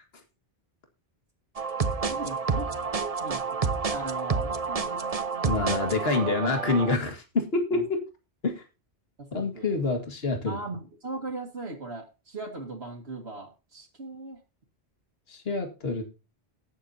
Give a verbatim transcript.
まあでかいんだよな、国が。バンクーバーとシアトル。ああ、めっちゃわかりやすい、これ。シアトルとバンクーバー。地形。シアトル